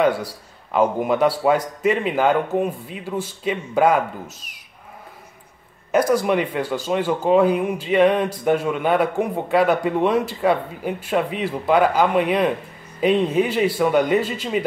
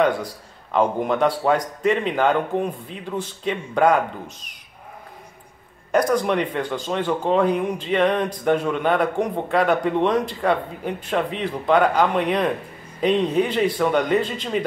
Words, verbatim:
casas, algumas das quais terminaram com vidros quebrados. Estas manifestações ocorrem um dia antes da jornada convocada pelo antichavismo para amanhã, em rejeição da legitimidade